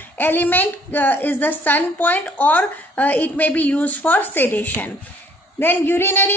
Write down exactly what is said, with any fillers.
element uh, is the sun point, or uh, it may be used for sedation. Then urinary